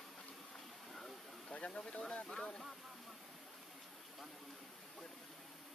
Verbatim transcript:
Coi chăm video đó, video này.